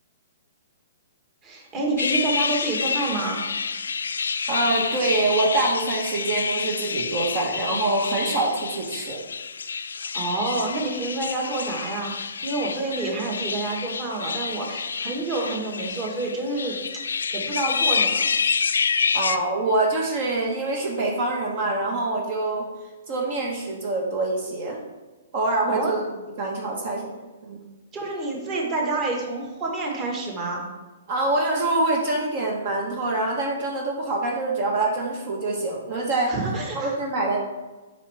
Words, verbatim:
哎，你平时在家都自己做饭吗？呃，对，我大部分时间都是自己做饭，然后很少出去吃。哦，那你平时在家做啥呀？因为我最近也开始自己在家做饭了，但我很久很久没做，所以真的是也不知道做什么。啊、我就是因为是北方人嘛，然后我就做面食做的多一些，偶尔会做哦，米饭、炒菜什么的。嗯就是你自己在家里从和面开始吗？啊，我有时候会蒸点馒头，然后但是蒸的都不好看，就是只要把它蒸熟就行。我就在超市买的